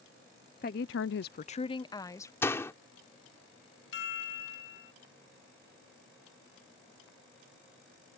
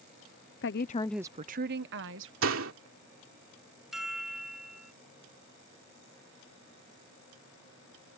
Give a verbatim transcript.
Peggy turned his protruding eyes.